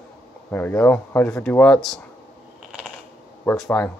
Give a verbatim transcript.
There we go, one hundred fifty watts. Works fine.